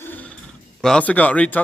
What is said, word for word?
We also got Reed.